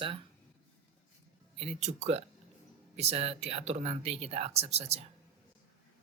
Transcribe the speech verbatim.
kita ini juga bisa diatur nanti, kita accept saja.